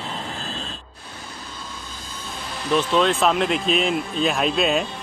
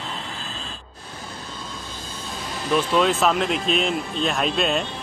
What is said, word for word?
दोस्तों इस सामने देखिए ये हाईवे है,